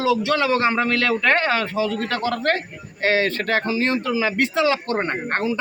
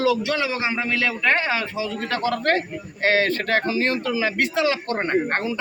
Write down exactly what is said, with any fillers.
লোকজন এবং আমরা মিলে উঠে সহযোগিতা করাতে সেটা এখন নিয়ন্ত্রণ না বিস্তার লাভ করবে না আগুনটা